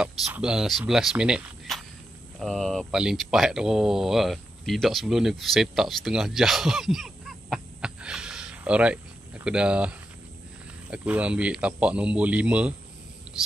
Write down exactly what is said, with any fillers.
sebelas minit uh, paling cepat. Oh, uh, tidak, sebelum ni set up setengah jam. Alright, aku dah aku ambil tapak nombor lima.